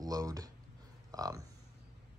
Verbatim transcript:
load um,